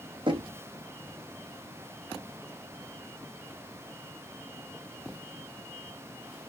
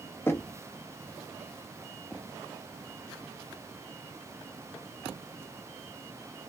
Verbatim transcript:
(no speech)